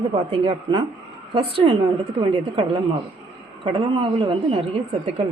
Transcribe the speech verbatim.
வந்து பார்த்தீங்க அப்படின்னா ஃபஸ்ட்டு நம்ம எடுத்துக்க வேண்டியது கடலை மாவு. கடலை மாவில் வந்து நிறைய சத்துக்கள்